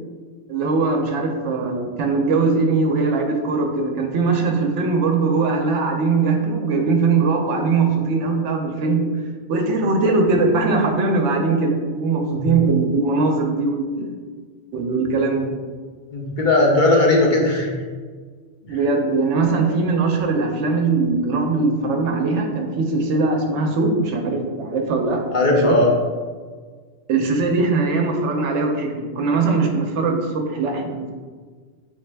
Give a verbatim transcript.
اللي هو مش عارف آه، كان متجوز ايمي وهي لعيبه كوره وكده. كان في مشهد في الفيلم برضه هو اهلها قاعدين ياكلوا وجايبين فيلم رعب وقاعدين مبسوطين قوي بقى بالفيلم، واقتلوا واقتلوا كده. فاحنا حرفيا بنبقى قاعدين كده قاعدين مبسوطين بال- بالمناظر دي وال- والكلام ده. كده طريقة غريبة كده. بجد يعني مثلا في من اشهر الافلام الرعب اللي اتفرجنا عليها كان في سلسله اسمها سو، مش عارف عارفها ولا لا. عارفها تمام. اه. السلسله دي احنا ايام ما اتفرجنا عليها وضحكنا، كنا مثلا مش بنتفرج الصبح، لا احنا